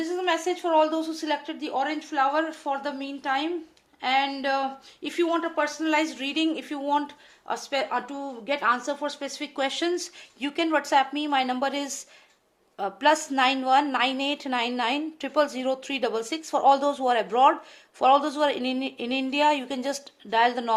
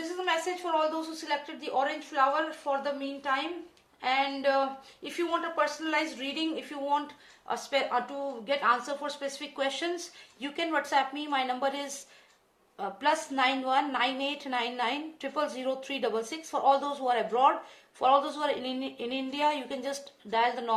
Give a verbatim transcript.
This is a message for all those who selected the orange flower for the meantime. And uh, if you want a personalized reading, if you want a spe uh, to get answer for specific questions, you can WhatsApp me. My number is uh, plus nine one nine eight nine nine triple zero three six six. For all those who are abroad, for all those who are in in, in India, you can just dial the number.